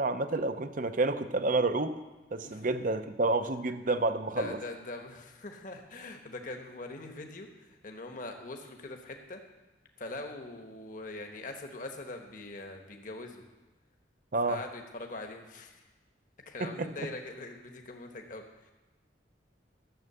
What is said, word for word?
عامة لو كنت مكانه كنت ابقى مرعوب، بس بجد أنا كنت ابقى مبسوط جدا بعد ما ده اخلص. ده ده ده كان وريني فيديو ان هما وصلوا كده في حتة، فلقوا يعني اسد واسدة بي... بيتجوزوا، اه. فقعدوا يتفرجوا عليهم. كانوا عاملين دايرة كده، الفيديو كان مضحك قوي.